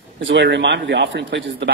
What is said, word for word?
As a way to remind you, the offering plate is at the back.